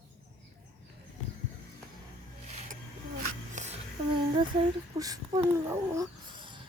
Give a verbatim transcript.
இந்த side push பண்ணலாமா?